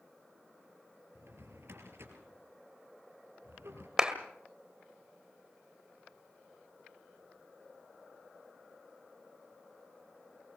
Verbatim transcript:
(no speech)